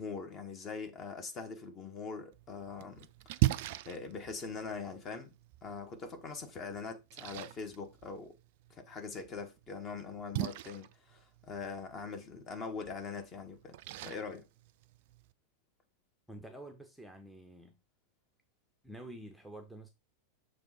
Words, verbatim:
الجمهور، يعني ازاي آه، استهدف الجمهور آه، بحيث ان انا يعني فاهم. آه، كنت افكر مثلا في اعلانات على فيسبوك او ك- حاجه زي كده، في كده نوع من انواع الماركتينج. آه، اعمل امول اعلانات يعني وكده. ايه رايك؟ وانت الاول بس يعني ناوي الحوار ده